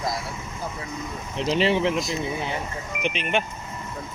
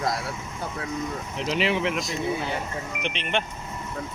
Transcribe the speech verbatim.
สายแล้วก็เป็นไอ้ตัวนี้มันก็เป็นสปริงอยู่ไหนสปริงปะ